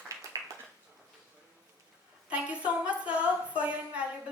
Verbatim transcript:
Thank you so much, sir, for your invaluable